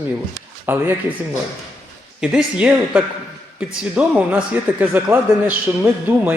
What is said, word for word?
зрозуміло. Але як є зі мною? І десь є, так підсвідомо, у нас є таке закладене, що ми думаємо,